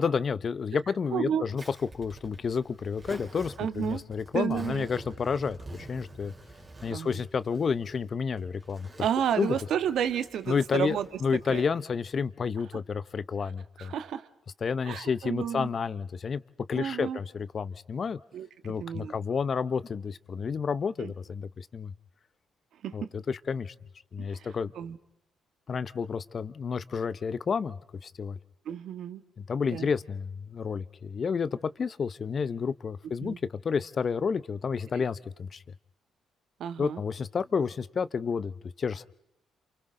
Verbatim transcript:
Да-да, нет, я я поэтому я Мгм. тоже, ну, поскольку, чтобы к языку привыкать, я тоже смотрю Мгм. местную рекламу. Она Да-да-да. меня, конечно, поражает. Такое ощущение, что они с Ага. восемьдесят пятого года ничего не поменяли в рекламах. То есть А, у повсюду вас то есть тоже, да, есть вот ну, эта италья старомодность ну, такая? итальянцы, они всё время поют, во-первых, в рекламе там. Постоянно они все эти Ага. эмоциональные. То есть они по клише Ага. прям всю рекламу снимают. Ой, как это Думаю: "К на мило. кого она работает до сих пор?" Ну, видимо, работает, раз они такое снимают. Вот это очень комично, потому что у меня есть такой М. раньше был просто "Ночь пожирателей рекламы", такой фестиваль. Мгм. И там были Да. интересные ролики. Я где-то подписывался, и у меня есть группа в Мгм. "Фейсбуке", которые есть старые ролики, вот там есть итальянские в том числе. И вот там Ага. восемьдесят второй восемьдесят пятый годы, то есть те же са